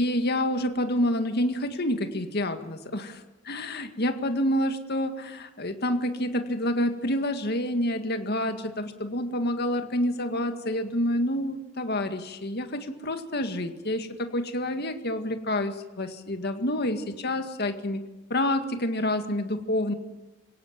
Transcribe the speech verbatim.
И я уже подумала: "Ну, я не хочу никаких диагнозов". Я подумала, что, э, там какие-то предлагают приложения для гаджетов, чтобы он помогал организоваться. Я думаю: "Ну, товарищи, я хочу просто жить". Я еще такой человек, я увлекаюсь лась и давно, и сейчас всякими практиками разными духовными.